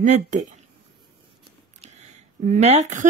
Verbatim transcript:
Note. Mercredi.